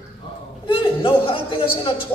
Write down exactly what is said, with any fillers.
I didn't know her. I think I seen her twice.